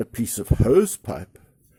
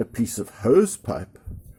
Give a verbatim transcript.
a piece of hose pipe